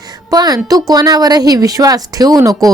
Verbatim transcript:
पण तू कोणावरही विश्वास ठेवू नको.